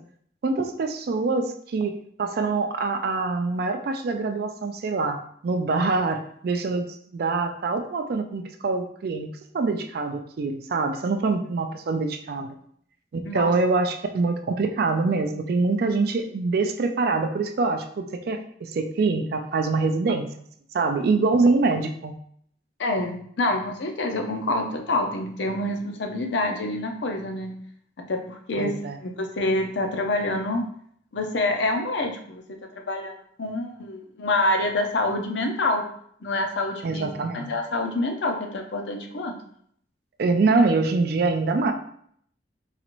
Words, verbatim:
Quantas pessoas que passaram a, a maior parte da graduação, sei lá, no bar, deixando de estudar, tal, estão atuando como psicólogo clínico? Você está dedicado àquilo, sabe? Você não foi uma pessoa dedicada. Então, Nossa. eu acho que é muito complicado mesmo. Tem muita gente despreparada. Por isso que eu acho, putz, você quer ser clínica? Faz uma residência, sabe? Igualzinho médico. É, não, com certeza, eu concordo total. Tem que ter uma responsabilidade ali na coisa, né? Até porque é. você está trabalhando, você é um médico, você está trabalhando com uma área da saúde mental. Não é a saúde física, mas é a saúde mental, que é tão importante quanto. Não, e hoje em dia ainda mais.